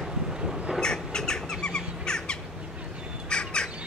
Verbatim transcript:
(no speech)